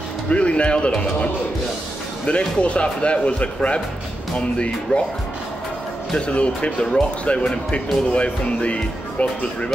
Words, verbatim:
Really nailed it on that one. The next course after that was the crab on the rock. Just a little tip, the rocks they went and picked all the way from the Bosporus River.